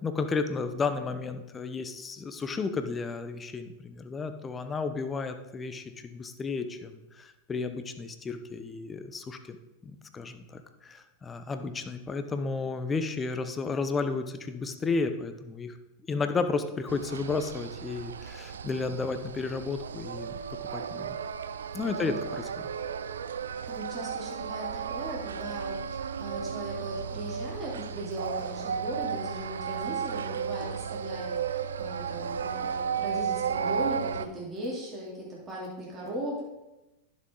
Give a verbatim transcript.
ну, конкретно в данный момент, э, есть с сушилка для вещей, например, да, то она убивает вещи чуть быстрее, чем при обычной стирке и сушке, м, скажем так, а, обычной. Поэтому вещи раз разваливаются чуть быстрее, поэтому их иногда просто приходится выбрасывать и или отдавать на переработку и покупать новые. Но это редко происходит. Ну, часто еще бывает такое, когда вот, а, человек куда-то приезжает, уж пределы, конечно, города, где живут родители, он бывает оставляет, а, там, а, в родительском доме какие-то вещи, какие-то памятные короб